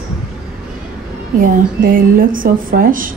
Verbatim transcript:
Yeah, they look so fresh.